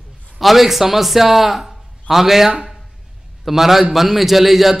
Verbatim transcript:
अब एक समस्या आ गया, तो महाराज वन में चले जा